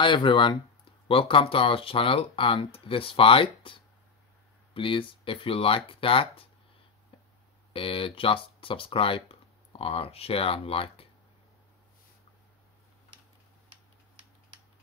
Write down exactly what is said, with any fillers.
Hi everyone, welcome to our channel and this fight. Please, if you like that, uh, just subscribe or share and like.